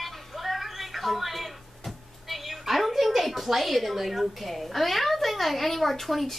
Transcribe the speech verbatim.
Whatever they call it in the U K. I don't think they play it in the U K. I mean, I don't think like anywhere twenty-two